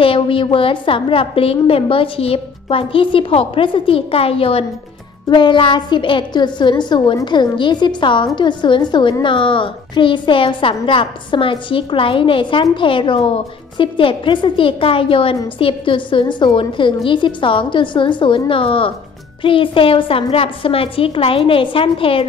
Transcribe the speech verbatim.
เซล วีเวิร์สสำหรับ Blink Membership วันที่สิบหกพฤศจิกายนเวลา สิบเอ็ดนาฬิกา ถึง ยี่สิบสองนาฬิกา นพรีเซลสำหรับสมาชิก Light Nation Tero สิบเจ็ดพฤศจิกายน สิบนาฬิกา ถึง ยี่สิบสองนาฬิกา นพรีเซลสำหรับสมาชิก Light Nation Tero